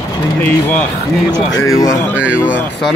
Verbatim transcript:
Eyvah, eyvah, eyvah, eyvah. eyvah.